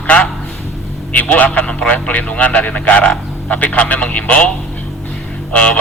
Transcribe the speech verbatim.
maka ibu akan memperoleh perlindungan dari negara. Tapi kami menghimbau